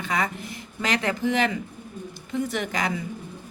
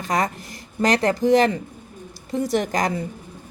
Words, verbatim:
นะคะแม้แต่เพื่อนเพิ่งเจอกัน